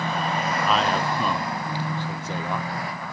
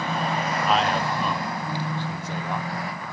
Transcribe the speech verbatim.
I have, oh, I shouldn't say that.